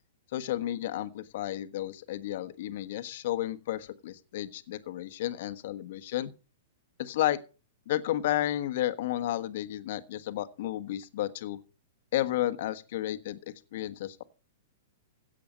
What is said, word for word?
Social media amplify those ideal images, showing perfectly staged decoration and celebration. It's like they're comparing their own holidays not just about movies, but to everyone else curated experiences.